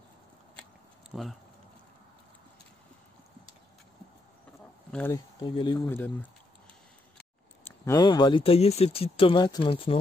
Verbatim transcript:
Voilà. Allez, régalez-vous mesdames. Bon, on va aller tailler ces petites tomates maintenant.